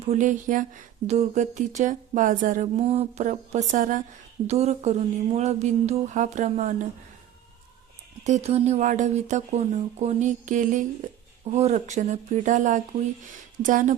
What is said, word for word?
फुले ह्या दुर्गतीच्या बाजार मोह प्र पसारा दूर करून मूळ बिंदू हा प्रमाण तेथून वाढविता कोण कोणी केले हो रक्षण पीडा लागवी जाण